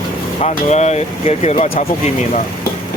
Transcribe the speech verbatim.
他女儿叫叫我炒福建麵啊！